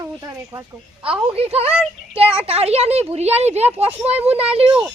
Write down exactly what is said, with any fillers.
હું તને એક વાત કહું આવું કી ખબર કે આ કાળિયાની ભુરિયાની બે પોસમાં હું ના લ્યું